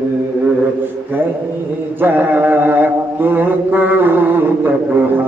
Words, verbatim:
कहीं जाके कोई